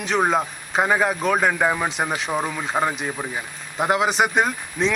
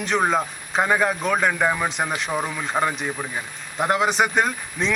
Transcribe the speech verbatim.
ുള്ള Kanaka gold and diamonds എന്ന showroom ഉദ്ഘാടനം ചെയ്യപ്പെടുകയാണ്. തദവസരത്തിൽ നിങ്ങൾ